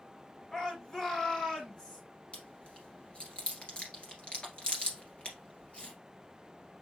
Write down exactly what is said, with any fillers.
Advance!